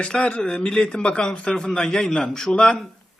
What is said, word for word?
Arkadaşlar, Milli Eğitim Bakanlığı tarafından yayınlanmış olan